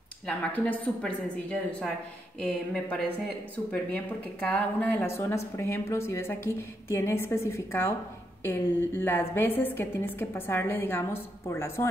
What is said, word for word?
La máquina es súper sencilla de usar, eh, me parece súper bien porque cada una de las zonas, por ejemplo, si ves aquí, tiene especificado el, las veces que tienes que pasarle, digamos, por la zona.